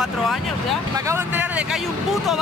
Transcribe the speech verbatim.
Cuatro años ya. Me acabo de enterar de que hay un puto